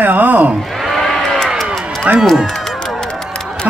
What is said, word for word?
아이고